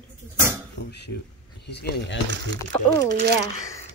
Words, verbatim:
Oh shoot, he's getting agitated. Guys. Oh yeah.